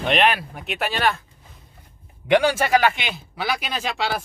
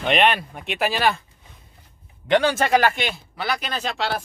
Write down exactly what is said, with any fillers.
O yan, nakita nyo na. Ganon siya kalaki. Malaki na siya para